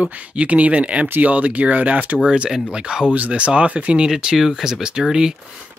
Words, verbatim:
You can even empty all the gear out afterwards and like hose this off if you needed to because it was dirty.